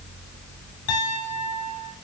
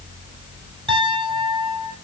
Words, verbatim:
(no speech)